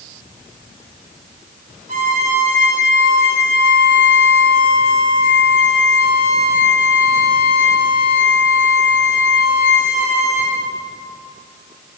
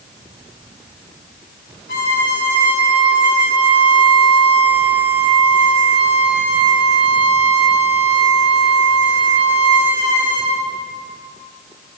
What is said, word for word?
(no speech)